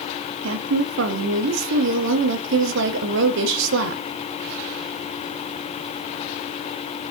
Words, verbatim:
After the phone, maybe still long enough feels like a roguish slap.